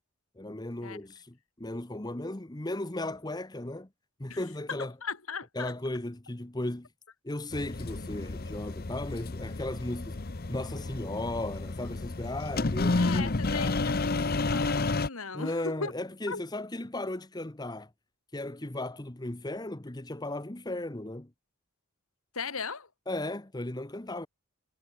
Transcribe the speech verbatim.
Era Cara, menos, menos romântico, menos, menos mela cueca, né? Menos aquela, aquela coisa de que depois. Eu sei que você é religiosa e tal, mas aquelas músicas Nossa Senhora, sabe? Essas coisas. Ah, é, essa daí. Não. Não, é porque você sabe que ele parou de cantar Quero que vá tudo pro inferno, porque tinha a palavra inferno, né? Sério? É, então ele não cantava.